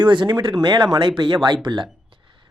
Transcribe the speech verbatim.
இருபது சென்டிமீட்டருக்கு மேலே மழை பெய்ய வாய்ப்பில்லை.